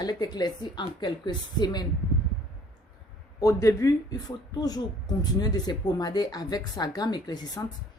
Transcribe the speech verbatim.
allait éclaircir en quelques semaines. Au début, il faut toujours continuer de se pommader avec sa gamme éclaircissante